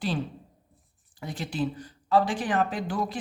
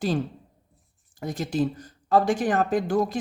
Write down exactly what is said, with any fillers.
तीन, देखिए तीन। अब देखिए यहाँ पे दो की